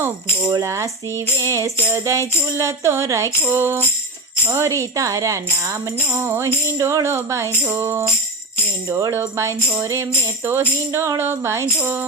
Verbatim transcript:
ભોળા શિવે સદાય ઝૂલતો રાખો, હરિ તારા નામનો હિંડોળો બાંધો, હિંડોળો બાંધો રે મેં તો હિંડોળો બાંધો.